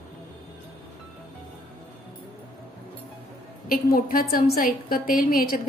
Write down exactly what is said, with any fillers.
एक मोठा चमचा इतकं तेल मी याच्यात